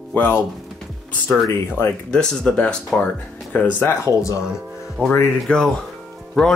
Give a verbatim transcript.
well, sturdy. Like, this is the best part because that holds on. All ready to go.